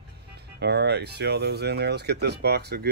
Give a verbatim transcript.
All right, you see all those in there? Let's get this box of goodies.